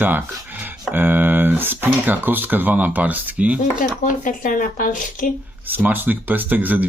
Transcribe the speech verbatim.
Tak. E, spinka, kostka, dwa naparstki. Spinka, kostka, dwa naparstki. Smacznych pestek ze